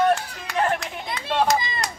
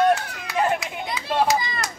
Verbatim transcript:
Sinabi ko.